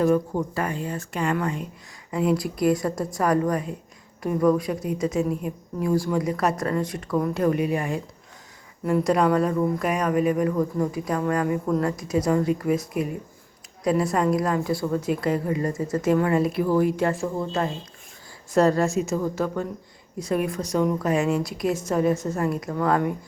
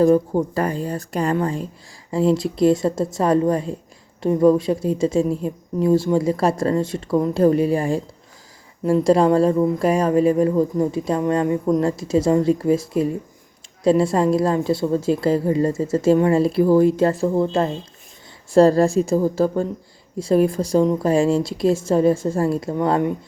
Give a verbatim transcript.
सगळं खोटं आहे, हा स्कॅम आहे आणि ह्यांची केस आता चालू आहे. तुम्ही बघू शकता इथं त्यांनी हे न्यूजमधले कात्रनं चिटकवून ठेवलेले आहेत. नंतर आम्हाला रूम काय अवेलेबल होत नव्हती, त्यामुळे आम्ही पुन्हा तिथे जाऊन रिक्वेस्ट केली. त्यांना सांगितलं आमच्यासोबत जे काही घडलं ते. तर ते म्हणाले की हो इथे असं होत आहे, सर्रास इथं होतं, पण ही सगळी फसवणूक आहे आणि यांची केस चालू आहे असं सांगितलं. मग आम्ही